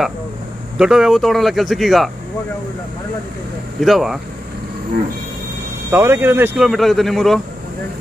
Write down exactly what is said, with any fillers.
ದೊಡ್ಡವ ಯಾವ ತಗೊಳಲ್ಲ ಕೆಲಸಕ್ಕೆ ಈಗ ಇದಾವ? ತಾವರೆಕೆರೆಯಿಂದ ಎಷ್ಟು ಕಿಲೋಮೀಟರ್ ಆಗುತ್ತೆ ನಿಮ್ಮೂರು?